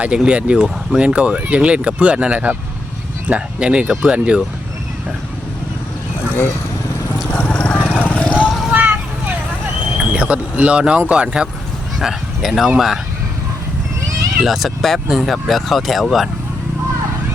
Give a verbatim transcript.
ยังเรียนอยู่ไม่งั้นก็ยังเล่นกับเพื่อนนั่นแหละครับนะยังเล่นกับเพื่อนอยู่อันนี้เดี๋ยวก็รอน้องก่อนครับอ่ะเดี๋ยวน้องมารอสักแป๊บหนึ่งครับเดี๋ยวเข้าแถวก่อน